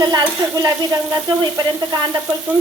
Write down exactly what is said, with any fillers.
लालसर गुलाबी रंगाचा होईपर्यंत कांदा परतून